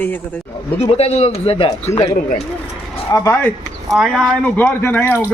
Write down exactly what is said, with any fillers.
બધું બતાવી દો દાદા, ચિંતા કરો કાંઈ. આ ભાઈ અહીંયા એનું ઘર છે ને અહીંયા